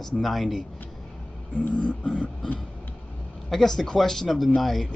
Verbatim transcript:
It's ninety. I guess the question of the night